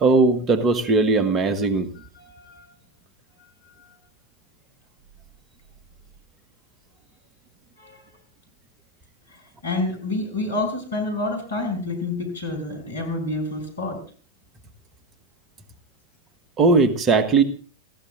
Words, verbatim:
Oh, that was really amazing. And we, we also spend a lot of time clicking pictures at every beautiful spot. Oh, exactly.